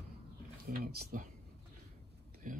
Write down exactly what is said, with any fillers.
So that's the, the